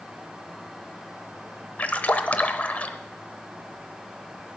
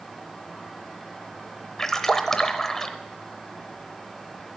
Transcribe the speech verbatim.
(no speech)